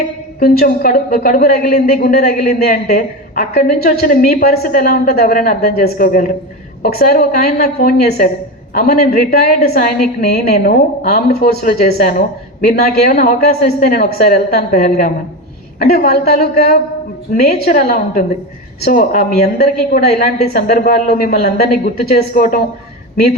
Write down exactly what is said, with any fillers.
కొంచెం కడుపు కడుపు రగిలింది, గుండె రగిలింది అంటే అక్కడి నుంచి వచ్చిన మీ పరిస్థితి ఎలా ఉంటుందో ఎవరైనా అర్థం చేసుకోగలరు. ఒకసారి ఒక ఆయన నాకు ఫోన్ చేశాడు, అమ్మ నేను రిటైర్డ్ సైనిక్ని, నేను ఆర్మ్డ్ ఫోర్స్లో చేశాను, మీరు నాకేమైనా అవకాశం ఇస్తే నేను ఒకసారి వెళ్తాను పెహల్గామ్ అని. అంటే వాళ్ళ తాలూకా నేచర్ అలా ఉంటుంది. సో మీ అందరికీ కూడా ఇలాంటి సందర్భాల్లో మిమ్మల్ని అందరినీ గుర్తు చేసుకోవటం, మీ